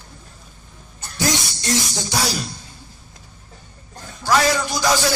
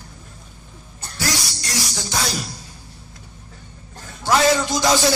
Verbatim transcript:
This is the time. Prior to two thousand